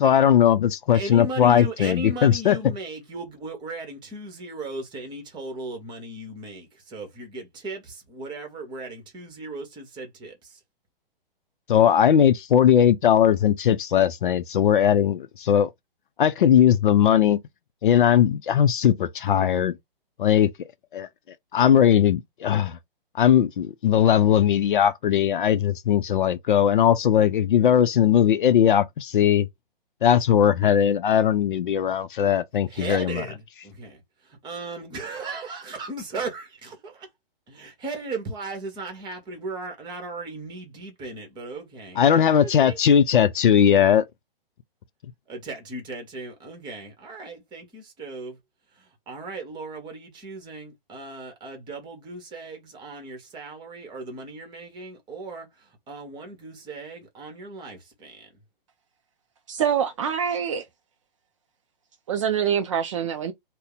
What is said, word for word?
So I don't know if this question any applies you, to any because money you make, you'll, we're adding two zeros to any total of money you make. So if you get tips, whatever, we're adding two zeros to said tips. So I made forty-eight dollars in tips last night. So we're adding. So I could use the money, and I'm I'm super tired. Like I'm ready to. Uh, I'm the level of mediocrity. I just need to like go. And also, like if you've ever seen the movie Idiocracy. That's where we're headed. I don't need to be around for that. Thank you headed. very much. Okay. Um, I'm sorry. Headed implies it's not happening. We're not already knee deep in it, but okay. I don't have a tattoo tattoo yet. A tattoo tattoo. Okay. All right. Thank you, Stove. All right, Laura, what are you choosing? Uh, a double goose eggs on your salary or the money you're making, or uh, one goose egg on your lifespan? So I was under the impression that when